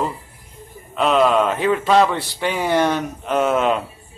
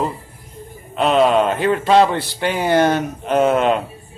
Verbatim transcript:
uh, he would probably spend uh,